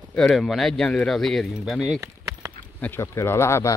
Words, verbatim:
Öröm van egyenlőre az érjünk be még. Ne csapja le a lábát.